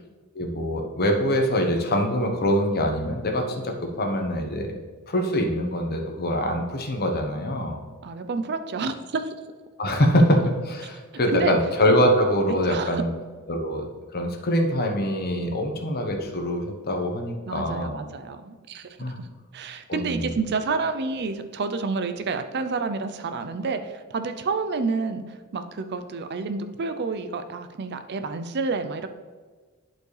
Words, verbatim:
이게 뭐 외부에서 이제 잠금을 걸어 놓은 게 아니면 내가 진짜 급하면은 이제 풀 수 있는 건데도 그걸 안 푸신 거잖아요. 아 몇 번 풀었죠. 그래서 근데 약간 결과적으로 그쵸. 약간 별로 그런 스크린 타임이 엄청나게 줄으셨다고 맞아요, 하니까 맞아요. 근데 이게 그거는 진짜 사람이 저 저도 정말 의지가 약한 사람이라서 잘 아는데 다들 처음에는 막 그것도 알림도 풀고 이거 '아 그냥 이거 앱 안 쓸래.' 막 이렇